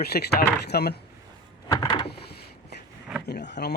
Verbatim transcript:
Six dollars coming. You know, I don't